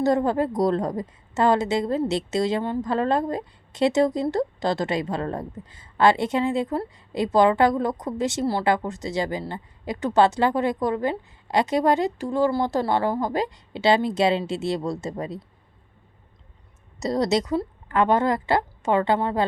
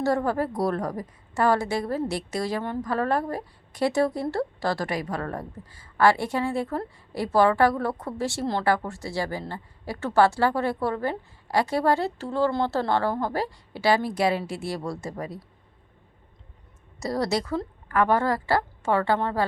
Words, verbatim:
সুন্দরভাবে গোল হবে। তাহলে দেখবেন দেখতেও যেমন ভালো লাগবে, খেতেও কিন্তু ততটাই ভালো লাগবে। আর এখানে দেখুন এই পরোটাগুলো খুব বেশি মোটা করতে যাবেন না, একটু পাতলা করে করবেন, একেবারে তুলোর মতো নরম হবে, এটা আমি গ্যারেন্টি দিয়ে বলতে পারি। তো দেখুন আবারও একটা পরোটা আমার